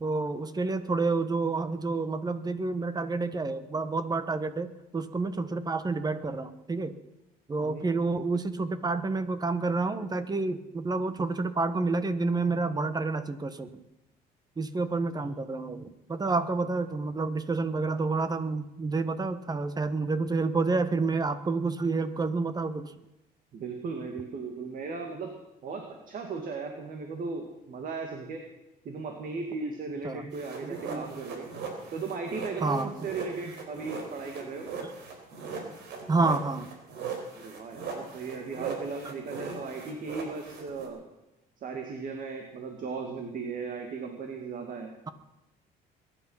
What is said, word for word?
तो उसके लिए थोड़े जो जो मतलब देखिए मेरा टारगेट है क्या है, बड़ा बहुत बड़ा टारगेट है, तो उसको मैं छोटे छोटे पार्ट्स में डिवाइड कर रहा हूँ, ठीक है। तो फिर वो उसी छोटे पार्ट पे मैं कोई काम कर रहा हूँ, ताकि मतलब वो छोटे छोटे पार्ट को मिला के एक दिन में मेरा बड़ा टारगेट अचीव कर सकूँ। इसके ऊपर मैं काम कर रहा हूँ। बताओ आपका, बताओ तो मतलब डिस्कशन वगैरह तो हो रहा था, मुझे ही बताओ था, शायद मुझे कुछ हेल्प हो जाए, फिर मैं आपको भी कुछ भी हेल्प कर दूँ, बताओ कुछ। बिल्कुल नहीं, बिल्कुल बिल्कुल, मेरा मतलब बहुत अच्छा सोचा है यार तुमने, मेरे को तो मजा आया सुन के कि तुम अपनी ही फील्ड से अच्छा। रिलेटेड कोई आगे जाके काम करोगे। तो तुम आईटी हाँ से रिलेटेड अभी पढ़ाई कर रहे हो? हाँ हाँ। अरे वाह यार, बहुत सही है। अभी हाल फिलहाल में देखा जाए तो आईटी के ही बस अ, सारी चीजें में मतलब जॉब्स मिलती है, आईटी कंपनीज ज्यादा है।